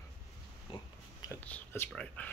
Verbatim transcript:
Well, that's, that's bright.